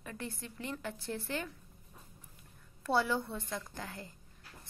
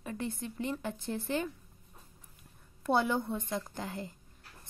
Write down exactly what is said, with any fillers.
Discipline अच्छे से follow हो सकता है।